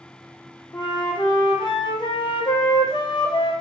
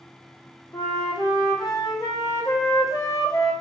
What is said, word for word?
(no speech)